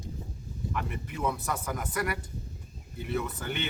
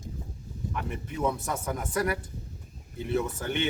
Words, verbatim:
amepiwa msasa na Senate. Iliyosalia